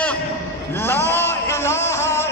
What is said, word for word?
ला इलाहा